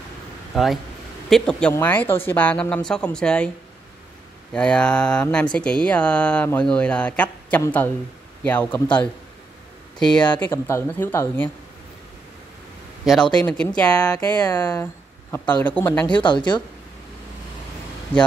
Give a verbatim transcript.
Rồi tiếp tục dòng máy Toshiba năm năm sáu không C. Rồi à, hôm nay mình sẽ chỉ à, mọi người là cách châm từ vào cụm từ. Thì à, cái cụm từ nó thiếu từ nha. Giờ đầu tiên mình kiểm tra cái à, hộp từ là của mình đang thiếu từ trước. Giờ